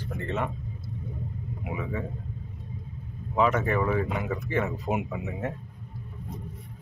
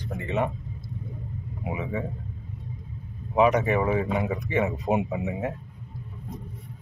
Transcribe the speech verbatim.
பண்ணிக்கலாம். உங்களுக்கு வாடகை எவ்வளோ என்னங்கிறதுக்கு எனக்கு ஃபோன் பண்ணுங்கள்.